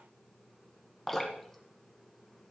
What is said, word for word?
(no speech)